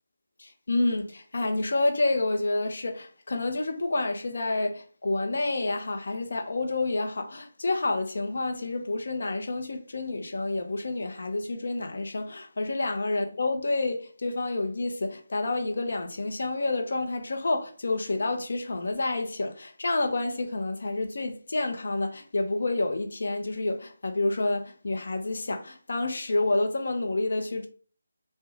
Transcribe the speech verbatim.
嗯，哎，你说的这个，我觉得是可能就是不管是在国内也好，还是在欧洲也好，最好的情况其实不是男生去追女生，也不是女孩子去追男生，而是两个人都对对方有意思，达到一个两情相悦的状态之后，就水到渠成的在一起了。这样的关系可能才是最健康的，也不会有一天就是有呃，比如说女孩子想，当时我都这么努力的去。